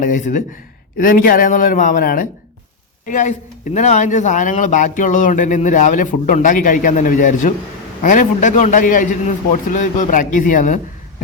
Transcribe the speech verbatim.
Guys ഇത് ഇതെനിക്ക് അറിയാവുന്നൊരു മാമനാണ് guys. ഇന്നലെ വാങ്ങിച്ച സാധനങ്ങൾ ബാക്കിയുള്ളത് കൊണ്ട് തന്നെ ഇന്ന് രാവിലെ ഫുഡ് ഉണ്ടാക്കി കഴിക്കാൻ തന്നെ വിചാരിച്ചു. അങ്ങനെ ഫുഡൊക്കെ ഉണ്ടാക്കി കഴിച്ചിട്ട് ഇന്ന് സ്പോർട്സിൽ ഇപ്പോൾ പ്രാക്ടീസ് ചെയ്യാന്ന്.